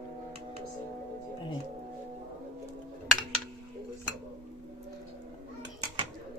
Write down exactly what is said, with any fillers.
Allez.